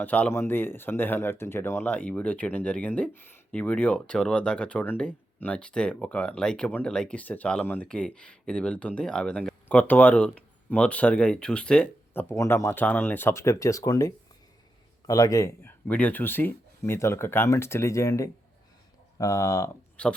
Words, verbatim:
చాలామంది సందేహాలు వ్యక్తం చేయడం వల్ల ఈ వీడియో చేయడం జరిగింది. ఈ వీడియో చివరి దాకా చూడండి. నచ్చితే ఒక లైక్ ఇవ్వండి. లైక్ ఇస్తే చాలామందికి ఇది వెళ్తుంది. ఆ విధంగా కొత్తవారు మొదటిసారిగా చూస్తే తప్పకుండా మా ఛానల్ని సబ్స్క్రైబ్ చేసుకోండి. అలాగే వీడియో చూసి మీ తాలూకా కామెంట్స్ తెలియజేయండి.